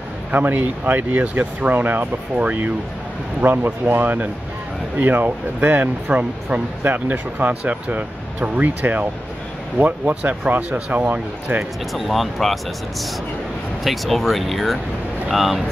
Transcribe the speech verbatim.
how many ideas get thrown out before you run with one, and you know, then from from that initial concept to to retail, what what's that process? How long does it take? It's a long process. It's it takes over a year. Um,